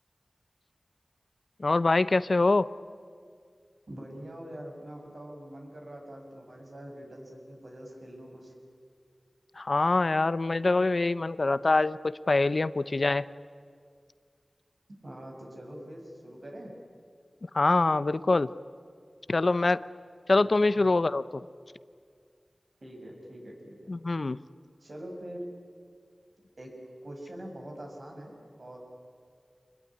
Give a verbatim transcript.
और भाई कैसे हो? बढ़िया हो यार। अपना बताओ। मन कर रहा था तुम्हारे साथ रिडल्स ऐसे पजल्स खेल लूं कुछ। हाँ यार, मुझे तो अभी यही मन कर रहा था, आज कुछ पहेलियां पूछी जाए। हाँ तो चलो फिर शुरू करें। हाँ हाँ बिल्कुल। चलो मैं चलो तुम ही शुरू करो तुम। ठीक है ठीक है ठीक है। हम्म। चलो फिर। एक क्वेश्चन है, बहुत आसान है। और